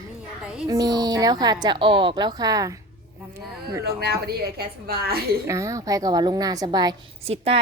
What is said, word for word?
มีแล้วค่ะจะออกแล้วค่ะลงนาพอดีไอ้แค่สบายอ้าวไผก็ว่าลงนาสบายสิตาย